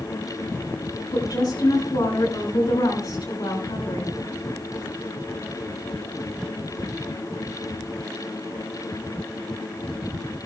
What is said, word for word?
Put just enough water over the rice to well cover it.